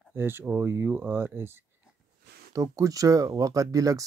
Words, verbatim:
H O you R S. तो कुछ वक़्त भी लग